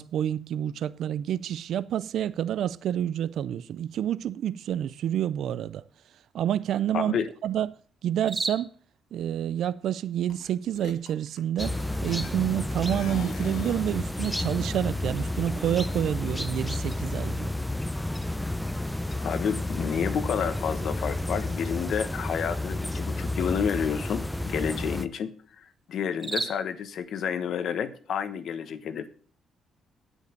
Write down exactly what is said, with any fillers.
Boeing gibi uçaklara geçiş yapasaya kadar asgari ücret alıyorsun. iki buçuk üç sene sürüyor bu arada. Ama kendim Amerika'da gidersem e, yaklaşık yedi sekiz ay içerisinde eğitimimi tamamen bitirebiliyorum ve üstüne çalışarak, yani üstüne koya koya diyorum yedi sekiz ay. Abi niye bu kadar fazla fark var? Birinde hayatının iki buçuk yılını veriyorsun geleceğin için. Diğerinde sadece sekiz ayını vererek aynı gelecek hedef